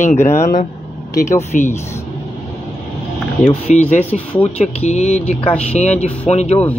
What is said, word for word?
Sem grana, o que que eu fiz? Eu fiz esse fute aqui de caixinha de fone de ouvido.